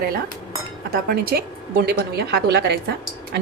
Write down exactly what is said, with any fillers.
आता आपण याचे बोंडे बनवूया. हात ओला करायचा आणि